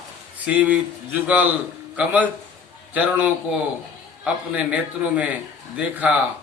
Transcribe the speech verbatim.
सीमित जुगल कमल चरणों को अपने नेत्रों में देखा।